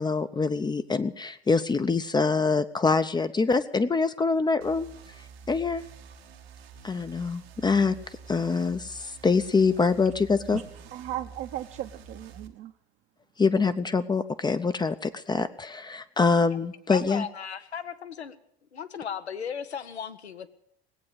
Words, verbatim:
follow really, and you'll see Lisa, Claudia. Do you guys, anybody else go to the night room in here? I don't know. Mac, uh, Stacy, Barbara, do you guys go? I have. I've had trouble getting in though. You've been having trouble? Okay, we'll try to fix that. Um, but yeah. Fiber comes in once in a while, but there is something wonky with